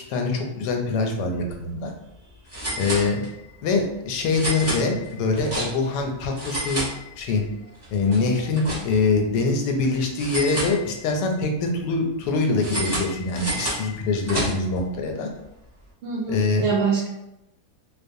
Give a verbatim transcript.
İki tane çok güzel plaj var yakınında. Ee, ve şeyde de böyle bu hem tatlı su şeyin e, nehrin e, denizle birleştiği yere de istersen tekne turu, turuyla da gidebiliyorsun yani İztuzu plajı dediğimiz noktaya da. Hı hı. Ee, yani başka